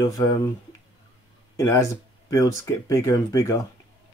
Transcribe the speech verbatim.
of um, you know, as the builds get bigger and bigger,